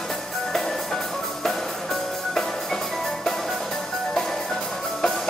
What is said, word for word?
(no speech)